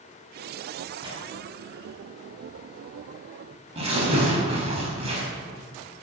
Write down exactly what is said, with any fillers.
(no speech)